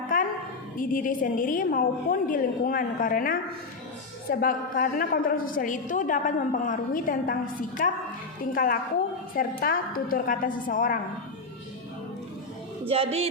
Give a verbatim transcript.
di diri sendiri maupun di lingkungan, karena sebab karena kontrol sosial itu dapat mempengaruhi tentang sikap, tingkah laku, serta tutur kata seseorang. Jadi